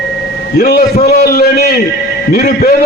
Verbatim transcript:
ఇళ్ల స్థలాలు లేని నిరుపేద